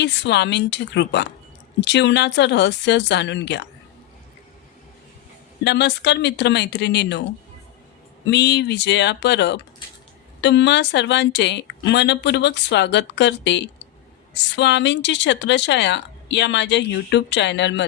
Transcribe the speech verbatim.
स्वामींची कृपा, जीवनाचं रहस्य जाणून घ्या. नमस्कार मित्रमैत्रिणींनो, मी विजया परब तुम्हा सर्वांचे मनपूर्वक स्वागत करते स्वामींची छत्रछाया या माझ्या यूट्यूब चॅनलमध्ये.